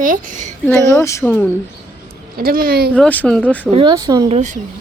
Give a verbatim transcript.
রসুন, এটা মানে রসুন রসুন রসুন রসুন